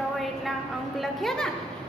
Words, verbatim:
એટલા અંક લખ્યા હતા